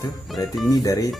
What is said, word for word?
Tuh, berarti ini dari